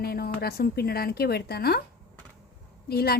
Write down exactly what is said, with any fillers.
నేను రసం పిండడానికి పెడతాను. ఇలా